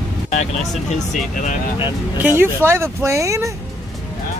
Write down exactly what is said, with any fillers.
Back and I sit in his seat and I. And, and Can you fly it. the plane?